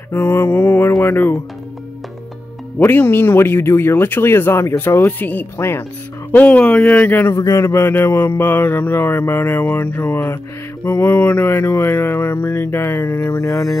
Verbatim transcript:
What, what, what do I do? What do you mean, what do you do? You're literally a zombie. You're supposed to eat plants. Oh, uh, yeah, I kind of forgot about that one, boss. I'm sorry about that one. So, uh, what, what do I do? I, I'm really tired and everything.